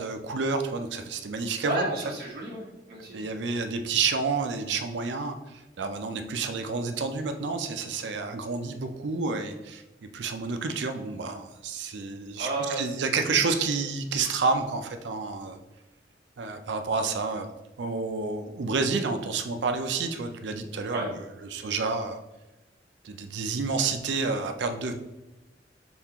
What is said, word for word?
heu, couleurs, tu vois? Donc ça fait c'était magnifique Ouais, avant, en bien sûr, fait. c'est joli, ouais, Et il y avait des petits champs, des champs moyens. Là, maintenant, on est plus sur des grandes étendues maintenant, c'est ça s'est agrandi beaucoup et et plus en monoculture. Bon, bah, c'est je pense Ah, qu'il y a quelque chose qui qui se trame, quoi, en fait, hein, heu heu, par rapport à ça, heu. Au au Brésil, on entend souvent parler aussi, tu vois? Tu l'as dit tout à l'heure, ouais. le le soja, heu, des des des immensités, heu, à perte de